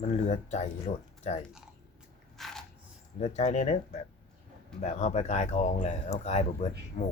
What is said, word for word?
มันเหลือใจโลดใจเหลือใจในเด้อแบบแบบเฮาไปขายของแหละเฮาขายบ่เบิดหมู่